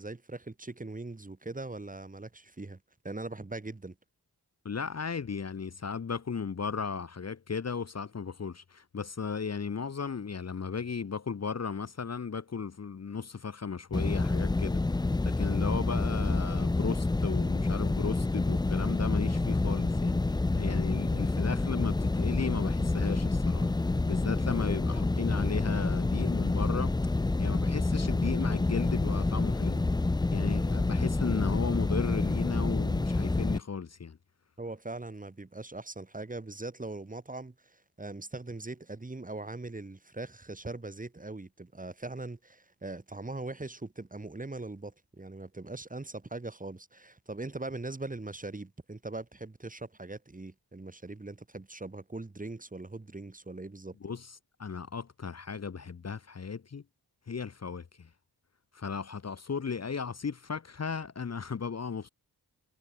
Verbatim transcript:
زي الفراخ التشيكن وينجز وكده ولا مالكش فيها؟ لان انا بحبها جدا. لا عادي يعني، ساعات باكل من بره حاجات كده وساعات ما باكلش. بس آه، يعني معظم يعني لما باجي باكل بره مثلا باكل في نص فرخة مشوية حاجات كده. لكن اللي هو بقى بروست ومش عارف بروستد والكلام ده ماليش فيه خالص يعني. يعني الفراخ لما بتتقلي ما بحسهاش الصراحة، بالذات لما بيبقى حاطين عليها دقيق من بره. يعني ما بحسش الدقيق مع الجلد بيبقى طعمه حلو. يعني بحس ان هو مضر لينا ومش هيفيدني خالص يعني. هو فعلا ما بيبقاش احسن حاجة، بالذات لو مطعم آه، مستخدم زيت قديم او عامل الفراخ شاربة زيت قوي، بتبقى فعلا آه، طعمها وحش وبتبقى مؤلمة للبطن، يعني ما بتبقاش انسب حاجة خالص. طب انت بقى بالنسبة للمشاريب، انت بقى بتحب تشرب حاجات ايه؟ المشاريب اللي انت بتحب تشربها كولد درينكس ولا هوت درينكس ولا ايه بالظبط؟ بص انا اكتر حاجة بحبها في حياتي هي الفواكه. فلو هتعصر لي اي عصير فاكهة انا ببقى مبسوط.